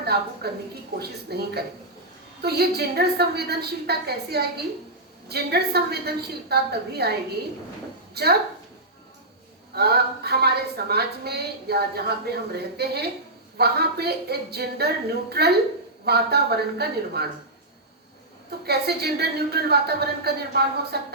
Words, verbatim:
काबू करने की कोशिश नहीं करेंगे। तो ये जेंडर संवेदनशीलता कैसे आएगी? जेंडर संवेदनशीलता तभी आएगी जब आ, हमारे समाज में या जहाँ पे हम रहते हैं वहाँ पे एक जेंडर न्यूट्रल वातावरण का निर्माण। तो कैसे जेंडर न्यूट्रल वातावरण का निर्माण हो सकता है?